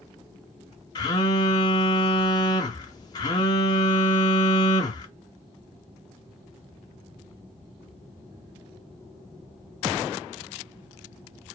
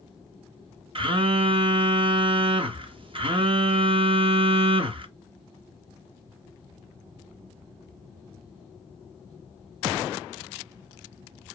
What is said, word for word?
(no speech)